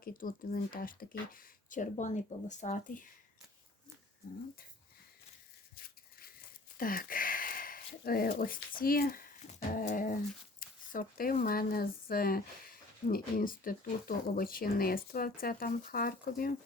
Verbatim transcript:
І тут він теж такий червоний полосатий. От. Так, ось ці е, сорти в мене з Інституту овочівництва, це там в Харкові.